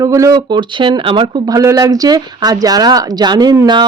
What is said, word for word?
ওগুলো করছেন, আমার খুব ভালো লাগছে। আর যারা জানেন না